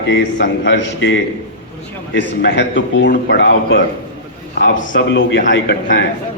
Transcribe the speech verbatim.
के संघर्ष के इस महत्वपूर्ण पड़ाव पर आप सब लोग यहाँ इकट्ठा हैं।